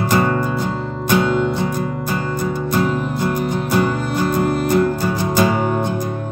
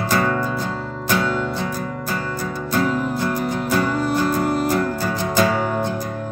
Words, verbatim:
(no speech)